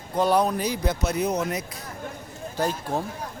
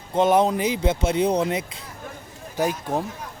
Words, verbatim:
কলাও নেই, ব্যাপারীও অনেক তাই কম।